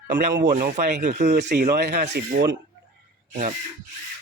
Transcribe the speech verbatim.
กำลังโวลต์ของไฟคือคือสี่ร้อยห้าสิบโวลต์นะครับ